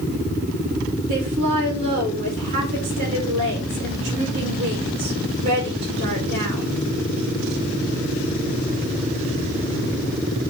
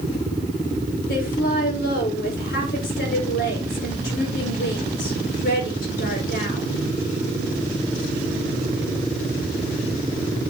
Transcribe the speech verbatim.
They fly low with half-extended legs and drooping wings, ready to dart down.